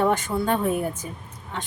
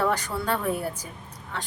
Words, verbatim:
আবার সন্ধ্যা হয়ে গেছে।